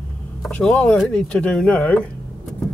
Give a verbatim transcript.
So all I need to do now